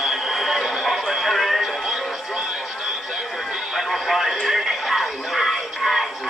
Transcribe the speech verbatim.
Drive stops after a game.